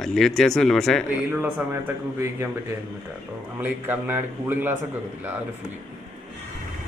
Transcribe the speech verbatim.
വലിയ വ്യത്യാസമില്ല. പക്ഷേ വെയിലുള്ള സമയത്തൊക്കെ ഉപയോഗിക്കാൻ പറ്റിയ ഹെൽമെറ്റാണ്. അപ്പോൾ നമ്മൾ ഈ കണ്ണാടി കൂളിംഗ് ഗ്ലാസ് ഒക്കെ വരില്ല, ആ ഒരു ഫീൽ.